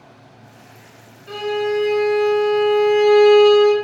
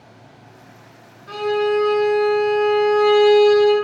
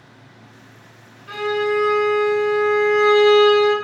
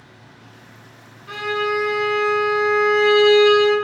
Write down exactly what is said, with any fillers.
(no speech)